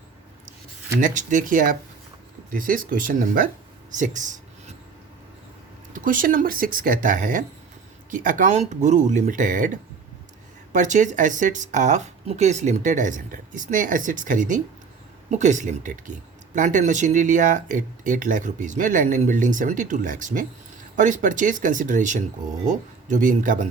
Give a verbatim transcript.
Next देखिए आप, this is question number six. तो क्वेश्चन नंबर सिक्स कहता है कि account Guru limited purchase assets of Mukesh limited as under. इसने एसेट्स खरीदी मुकेश लिमिटेड की। प्लांट एंड मशीनरी लिया एट एट लाख रुपीज़ में, land and building seventy two lakhs में, और इस परचेज कंसिडरेशन को जो भी इनका बनता